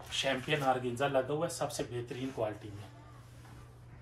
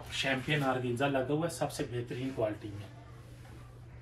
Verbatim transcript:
Champion organza लगा हुआ है सबसे बेहतरीन क्वालिटी में।